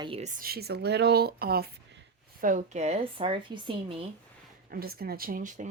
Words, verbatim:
use. She's a little off focus. Sorry if you see me. I'm just going to change things